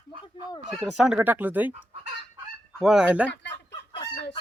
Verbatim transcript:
तिकडे सांडगं टाकलं ते वळायला.